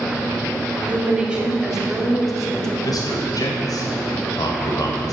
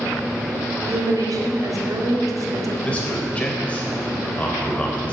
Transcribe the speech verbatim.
Reputation as highly suspicious. This photogenic sign can't be right.